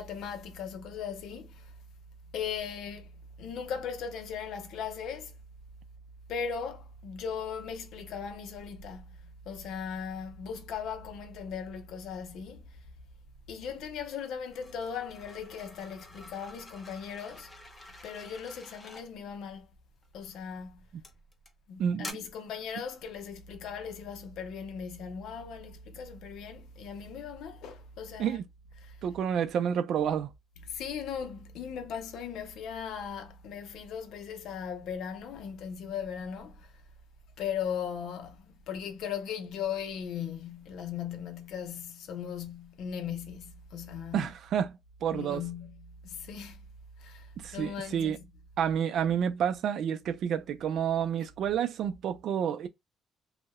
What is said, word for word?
matemáticas o cosas así. Eh, nunca presto atención en las clases, pero yo me explicaba a mí solita. O sea, buscaba cómo entenderlo y cosas así. Y yo entendía absolutamente todo a nivel de que hasta le explicaba a mis compañeros, pero yo en los exámenes me iba mal. O sea, a mis compañeros que les explicaba les iba súper bien y me decían, wow, le explica súper bien, y a mí me iba mal. O sea, tú con un examen reprobado. Sí, no, y me pasó y me fui a me fui dos veces a verano, a intensivo de verano, pero porque creo que yo y las matemáticas somos némesis, o sea, por no, dos. Sí, no Sí, sí, manches. a mí, a mí me pasa y es que fíjate, como mi escuela es un poco